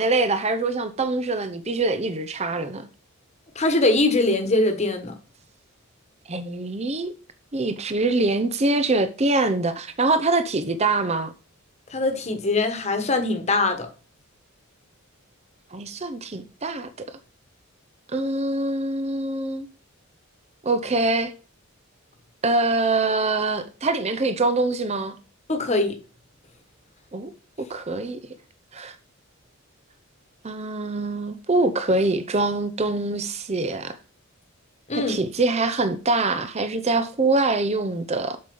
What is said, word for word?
那类的，还是说像灯似的，你必须得一直插着呢？它是得一直连接着电的。哎，一直连接着电的，然后它的体积大吗？它的体积还算挺大的。还算挺大的。嗯，OK，呃，它里面可以装东西吗？不可以。哦，不可以。嗯，不可以装东西。它体嗯，积还很大，还是在户外用的。